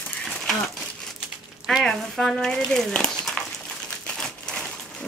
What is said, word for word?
Oh, I have a fun way to do this.